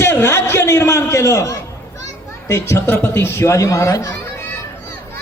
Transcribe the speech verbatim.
ते राज्य निर्माण केलं ते छत्रपती शिवाजी महाराज.